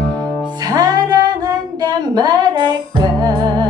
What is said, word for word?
사랑한단 말할까